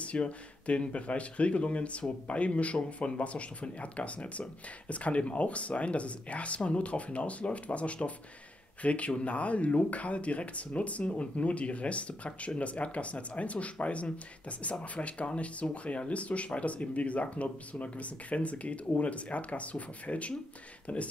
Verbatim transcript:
hier den Bereich Regelungen zur Beimischung von Wasserstoff- und Erdgasnetze. Es kann eben auch sein, dass es erstmal nur darauf hinausläuft, Wasserstoff regional, lokal direkt zu nutzen und nur die Reste praktisch in das Erdgasnetz einzuspeisen. Das ist aber vielleicht gar nicht so realistisch, weil das eben, wie gesagt, nur bis zu einer gewissen Grenze geht, ohne das Erdgas zu verfälschen. Dann ist